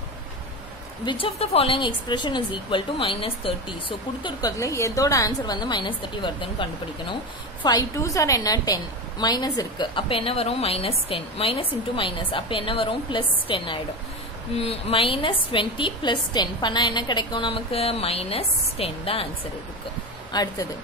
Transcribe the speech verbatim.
Which of the following expression is equal to minus thirty? So, kuduthirukadla edoda answer vandu minus thirty varudhu kandupidikkanum. five twos are enna ten. Minus irukku. Appo enna varum minus ten. Minus into minus. Appo enna varum plus ten aidum. Mm, minus twenty plus ten. Panna enna kedaikum namakku minus ten da answer irukku. Aduthathu